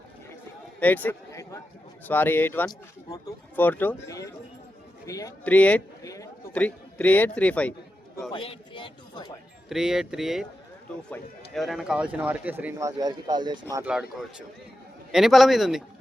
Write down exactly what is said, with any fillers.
Eight six sorry eight one four two three eight three three eight three five three eight three eight two five ఎవరైనా కావాల్సిన వారికి శ్రీనివాస్ గారికి call చేసి మాట్లాడుకోవచ్చు. ఎన్ని పళ్ళ మీద ఉంది?